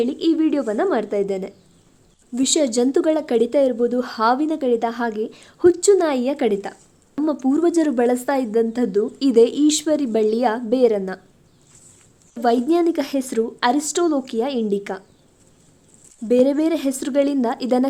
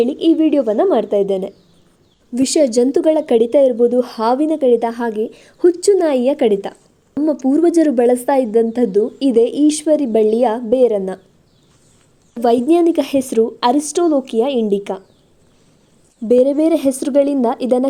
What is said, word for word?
ಹೇಳಿ ಈ ವಿಡಿಯೋವನ್ನು ಮಾಡ್ತಾ ಇದ್ದೇನೆ. ವಿಷ ಜಂತುಗಳ ಕಡಿತ ಇರ್ಬೋದು, ಹಾವಿನ ಕಡಿತ, ಹಾಗೆ ಹುಚ್ಚು ನಾಯಿಯ ಕಡಿತ. ನಮ್ಮ ಪೂರ್ವಜರು ಬಳಸ್ತಾ ಇದ್ದಂಥದ್ದು ಇದೆ ಈಶ್ವರಿ ಬಳ್ಳಿಯ ಬೇರನ್ನು. ವೈಜ್ಞಾನಿಕ ಹೆಸರು ಅರಿಸ್ಟೋಲೋಕಿಯಾ ಇಂಡಿಕಾ. ಬೇರೆ ಬೇರೆ ಹೆಸರುಗಳಿಂದ ಇದನ್ನು